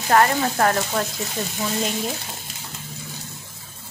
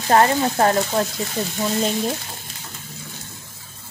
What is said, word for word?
सारे मसालों को अच्छे से भून लेंगे।